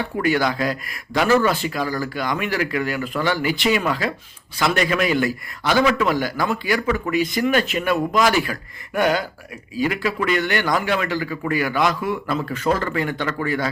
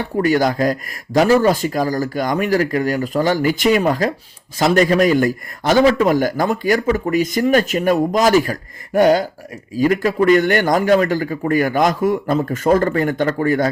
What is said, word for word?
கூடியதாக தனுர் ராசிக்காரர்களுக்கு அமைந்திருக்கிறது என்று சொன்னால் நிச்சயமாக சந்தேகமே இல்லை. அது மட்டுமல்ல, நமக்கு ஏற்படக்கூடிய சின்ன சின்ன உபாதிகள் இருக்கக்கூடியதிலே நான்காம் வீட்டில் இருக்கக்கூடிய ராகு நமக்கு ஷோல்டர் பெயினை தரக்கூடியதாக